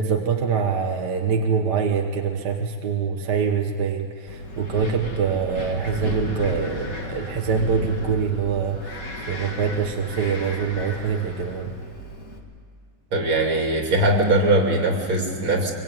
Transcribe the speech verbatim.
مظبطة مع نجم معين كده، مش عارف اسمه سايرس باين. وكواكب آه، حزام الج- الحزام برضه الكوني اللي هو في مجموعتنا الشمسية ده، أظن أو حاجة زي كده. طب يعني في حد جرب ينفذ نفس